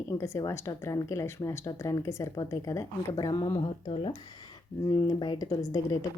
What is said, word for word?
ఇంకా శివాష్టోత్తరానికి లక్ష్మీ అష్టోత్తరానికి సరిపోతాయి కదా. ఇంకా బ్రహ్మ ముహూర్తంలో బయట తులసి దగ్గర అయితే